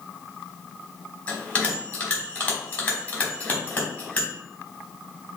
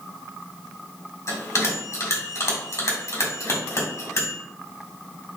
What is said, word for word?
(no speech)